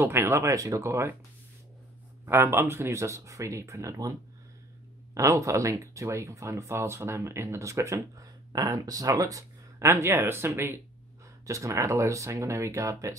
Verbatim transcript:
paint that way actually look alright. Um, but I'm just going to use this three D printed one. And I will put a link to where you can find the files for them in the description. And this is how it looks. And yeah, it's simply just going to add a load of sanguinary guard bits